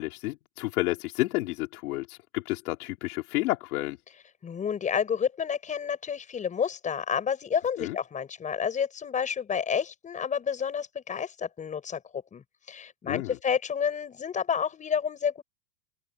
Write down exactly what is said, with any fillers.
zuverlässig zuverlässig sind denn diese Tools? Gibt es da typische Fehlerquellen? Nun, die Algorithmen erkennen natürlich viele Muster, aber sie irren sich Mhm. auch manchmal. Also jetzt zum Beispiel bei echten, aber besonders begeisterten Nutzergruppen. Manche Hm. Fälschungen sind aber auch wiederum sehr gut.